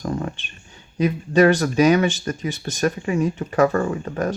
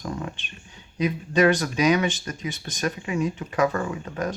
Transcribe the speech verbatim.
so much. If there's a damage that you specifically need to cover with the bezel,